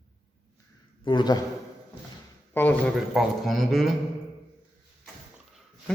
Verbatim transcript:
Burada balaca bir balkonudur.